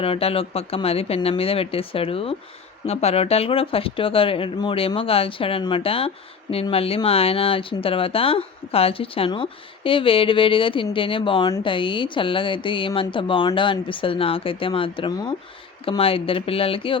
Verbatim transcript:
పరోటాలు ఒక పక్క మరి పెన్నం మీద పెట్టేస్తాడు. ఇంకా పరోటాలు కూడా ఫస్ట్ ఒక మూడేమో కాల్చాడు అనమాట. నేను మళ్ళీ మా ఆయన వచ్చిన తర్వాత కాల్చిచ్చాను. ఇవి వేడి వేడిగా తింటేనే బాగుంటాయి, చల్లగా అయితే ఏమంత బాగుండవు అనిపిస్తుంది నాకైతే మాత్రము. ఇంకా మా ఇద్దరు పిల్లలకి